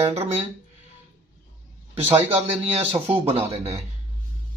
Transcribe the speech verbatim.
Grinder में पिसाई कर लेनी है, सफ़ू बना लेना है।